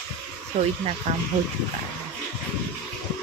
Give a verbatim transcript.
सो इतना काम हो चुका है।